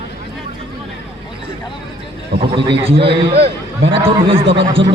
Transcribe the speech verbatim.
অপরদিকে জুয়াই marathon race দেওয়ার জন্য